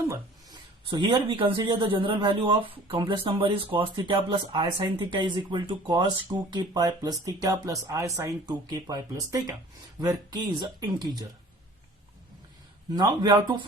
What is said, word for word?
number. So here we consider the general value of complex number is cos theta plus I sin theta is equal to cos two k pi plus theta plus I sin two k pi plus theta, where k is an integer. Now we have to